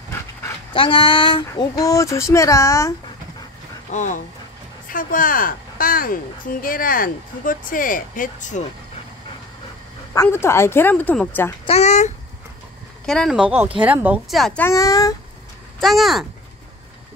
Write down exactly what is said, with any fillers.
짱아, 오고 조심해라. 어, 사과, 빵, 군계란, 북어채, 배추. 빵부터, 아니 계란부터 먹자. 짱아, 계란은 먹어. 계란 먹자. 짱아, 짱아,